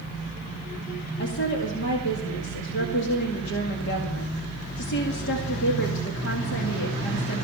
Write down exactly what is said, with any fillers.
I said it was my business, as representing the German government, to see the stuff delivered to the consignee at Constantinople.